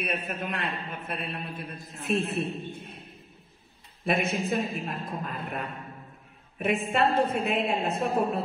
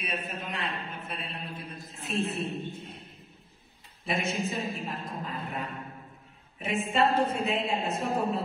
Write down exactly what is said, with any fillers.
Stato Marco a fare una motivazione. Sì, sì. La recensione di Marco Marra. Restando fedele alla sua connotazione